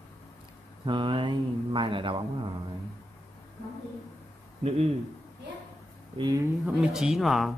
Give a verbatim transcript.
Thôi, mai là đá bóng rồi. Nữ. Ừ, hôm mười chín mà.